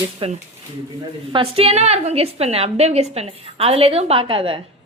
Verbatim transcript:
Guess பண்ணு. First என்னவா இருக்கும் கெஸ் பண்ணு. அப்படியே கெஸ் பண்ணு. அதுல எதுவும் பார்க்காத.